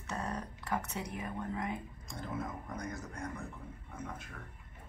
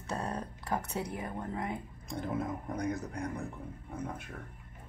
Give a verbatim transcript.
The Coccidia one, right? I don't know. I think it's the Panluke one. I'm not sure.